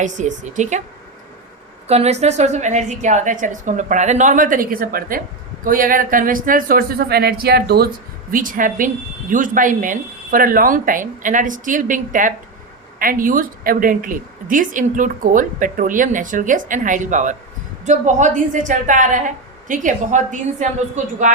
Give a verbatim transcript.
आई C S C, ठीक है। Conventional source of energy क्या होता है, चल इसको हम लोग पढ़ाते हैं, नॉर्मल तरीके से पढ़ते हैं। कोई अगर conventional sources of energy are those which have been used by man for a long time and are still being tapped and used evidently. This include coal, petroleum, natural gas and hydel power. जो बहुत दिन से चलता आ रहा है, ठीक है, बहुत दिन से हम लोग उसको जुगाड़